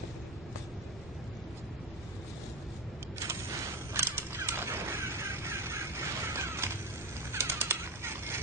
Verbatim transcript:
(no speech)